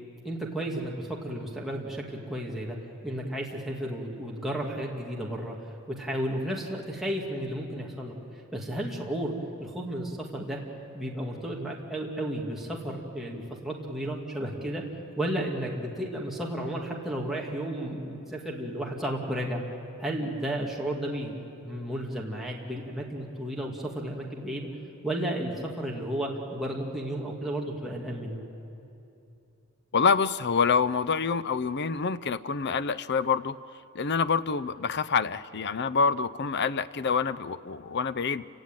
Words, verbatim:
أنت كويس إنك بتفكّر لمستقبلك بشكل كويس زي ده، إنك عايز تسافر وت وتجرّب حاجات جديدة برّه وتحاول، وفي نفس الوقت خايف من اللي ممكن يحصل لك، بس هل شعور الخوف من السفر ده بيبقى مرتبط معاك أوي، أوي بالسفر آآ لفترات طويلة شبه كده، والّا إنك بتقلق من السفر عمومًا حتى لو رايح يوم تسافر لواحد صاحبك وراجع؟ هل ده الشعور ده بي مُلزم معاك بالأماكن الطويلة والسفر لأماكن بعيدة، والّا السفر اللي هو مجرد ممكن يوم أو كده برضه بتبقى قلقان منه؟ والله بُص، هو لو موضوع يوم أو يومين ممكن أكون مقلّق شوية برضه، لإن أنا برضه ب باخاف على أهلي، يعني أنا برضه باكون مقلّق كده وأنا ب و و وأنا بعيد